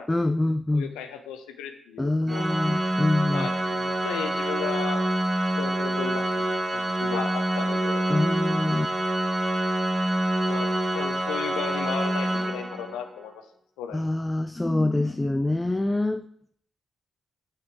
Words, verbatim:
うんうんうん。こういう開発をしてくれっていう。うーん、うんうん。まあ、常に自分がそう思うような気持ちがあったのうーでん。まあ、まずそういう側に回らないといけないんだろうなって思いましたね、将来的に。ああ、そうですよね。